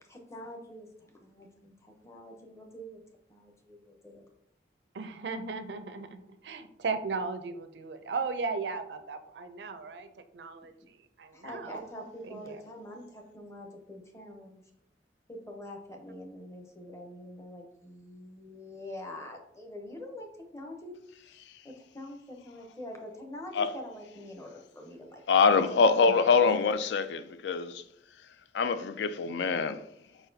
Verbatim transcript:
Technology is technology. Technology will do what technology will do. Technology will do it. Oh yeah, yeah, about that. I know, right? Technology. I know. I, I tell people all the time, I'm technologically challenged. People laugh at me and then they see what I mean. They're like, yeah, either you don't like technology or technology doesn't like you. I go, technology's uh, gotta like me in order for me to like Autumn, hold, hold on, hold on one second, because I'm a forgetful man.